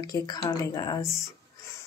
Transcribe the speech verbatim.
के खा लेगा आज।